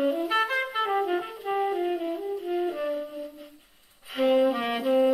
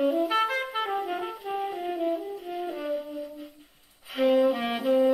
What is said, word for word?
(no speech)